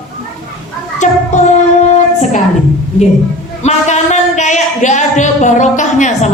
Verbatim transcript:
Cepat sekali. Makanan kayak gak ada barokahnya sama